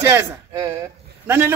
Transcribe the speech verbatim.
cheza. Eh. Na